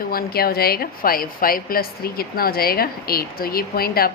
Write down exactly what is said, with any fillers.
One क्या हो जाएगा फाइव, फाइव प्लस थ्री कितना हो जाएगा एट। तो ये पॉइंट आप